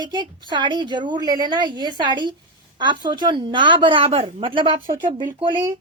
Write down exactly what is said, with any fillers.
एक एक साड़ी जरूर ले लेना। ये साड़ी आप सोचो ना बराबर, मतलब आप सोचो बिल्कुल ही